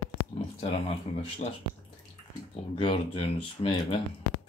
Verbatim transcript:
Muhterem arkadaşlar, bu gördüğünüz meyve